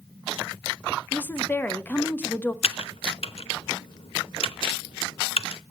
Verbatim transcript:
Missus Berry, coming to the door.